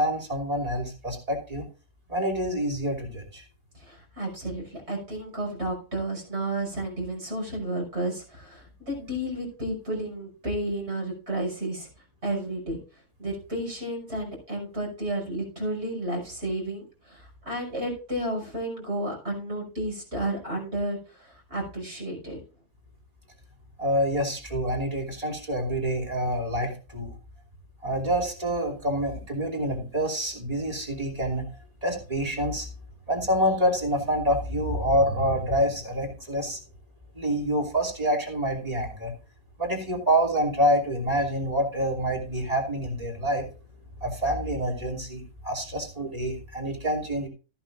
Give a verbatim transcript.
understand someone else's perspective when it is easier to judge. Absolutely. I think of doctors, nurses, and even social workers. They deal with people in pain or crisis every day. Their patience and empathy are literally life saving, and yet they often go unnoticed or underappreciated. Uh, yes, true, and it extends to everyday uh, life too. Uh, just uh, commu- commuting in a bus, busy city can test patience. When someone cuts in front of you or uh, drives recklessly, your first reaction might be anger. But if you pause and try to imagine what uh, might be happening in their life, a family emergency, a stressful day, and it can change.